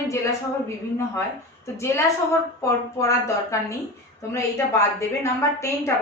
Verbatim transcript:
জেলা শহর বিভিন্ন হয়, তো জেলা শহর পড়ার দরকার নেই, তোমরা এইটা বাদ দেবে। নাম্বার টেনটা